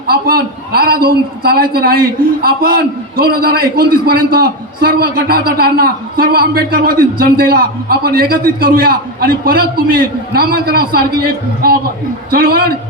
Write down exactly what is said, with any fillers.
आपण नाराज होऊन चालायचं नाही. आपण दोन हजार एकोणतीस पर्यंत सर्व गटातटांना, सर्व आंबेडकरवादी जनतेला आपण एकत्रित करूया आणि परत तुम्ही नामांतरासारखी एक चळवळ